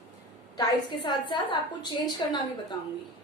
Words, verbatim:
Tights के साथ साथ आपको चेंज करना भी बताऊंगी।